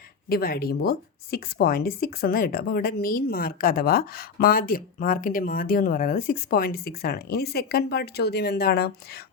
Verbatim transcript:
Divide ചെയ്യുമ്പോൾ six point six എന്ന് കിട്ടും. അപ്പോൾ ഇവിടെ മീൻ മാർക്ക് അഥവാ മാധ്യം, മാർക്കിൻ്റെ മാധ്യം എന്ന് പറയുന്നത് സിക്സ് പോയിൻറ്റ് സിക്സ് ആണ്. ഇനി സെക്കൻഡ് പാർട്ട് ചോദ്യം എന്താണ്?